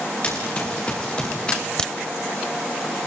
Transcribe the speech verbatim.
(no speech)